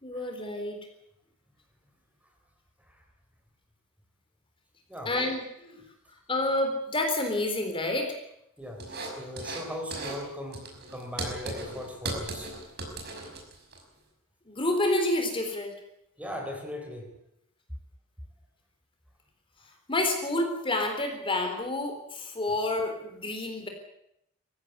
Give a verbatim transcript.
You are right. Yeah, And uh, that's amazing, right? yeah. Uh, so how small com- combined efforts for us? Group energy is different. Yeah, definitely. My school planted bamboo for green.